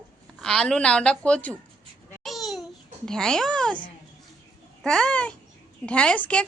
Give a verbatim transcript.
আলু না, ওটা কচু। ঢ্যাঁড়স, তাই ঢ্যাঁড়স কে